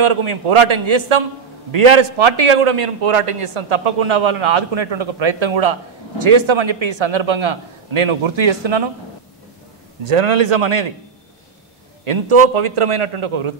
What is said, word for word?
వరకు మేము పోరాటం చేస్తాం. బీఆర్ఎస్ పార్టీగా కూడా మేము పోరాటం చేస్తాం. తప్పకుండా వాళ్ళని ఆదుకునేటువంటి ఒక ప్రయత్నం కూడా చేస్తామని చెప్పి ఈ సందర్భంగా నేను గుర్తు చేస్తున్నాను. జర్నలిజం అనేది ఎంతో పవిత్రమైనటువంటి ఒక వృత్తి.